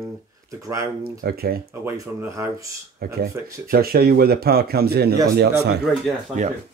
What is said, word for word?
the ground, okay, away from the house, okay, and fix it. Shall I show you where the power comes in yes, on the outside? That'd be great. Yeah, thank yeah. you.